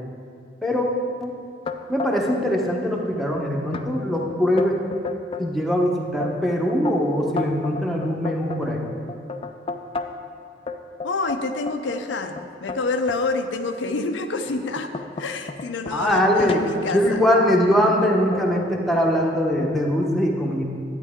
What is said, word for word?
Pero me parece interesante lo que explicaron, de pronto lo pruebe si llego a visitar Perú o si le encuentran algún menú por ahí. Hoy te tengo que dejar. Me acabo de ver la hora y tengo que irme a cocinar. Si no, no ah, dale, yo igual me dio hambre únicamente estar hablando de, de dulces y comida.